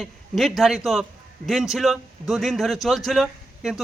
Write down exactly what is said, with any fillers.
নির্ধারিত দিন ছিল, দুদিন ধরে চলছিল, কিন্তু